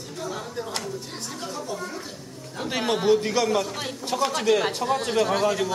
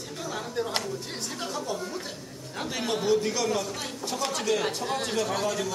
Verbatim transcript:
생각나는 대로 하는 거지 생각하고 하면 못해. 근데 뭐, 뭐 네가 막 처갓집에 처갓집에 가가지고